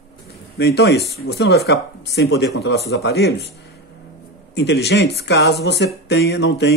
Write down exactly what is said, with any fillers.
Bem, então é isso. Você não vai ficar sem poder controlar seus aparelhos inteligentes caso você tenha, não tenha